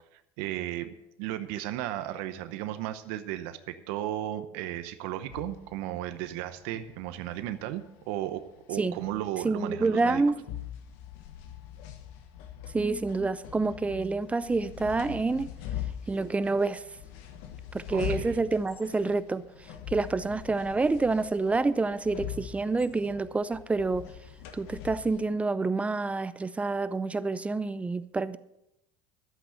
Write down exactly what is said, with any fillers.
eh, lo empiezan a, a revisar, digamos, más desde el aspecto eh, psicológico, como el desgaste emocional y mental, o, o- o Sí, cómo lo, lo sin manejan los duda, médicos. sí, sin dudas. Como que el énfasis está en, en lo que no ves, Ok, porque ese es el tema, ese es el reto, que las personas te van a ver y te van a saludar y te van a seguir exigiendo y pidiendo cosas, pero tú te estás sintiendo abrumada, estresada, con mucha presión y,